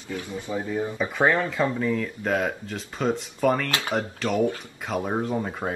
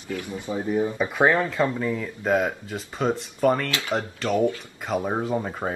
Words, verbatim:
business idea. A crayon company that just puts funny adult colors on the crayon.